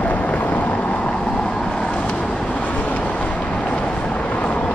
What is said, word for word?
(no speech)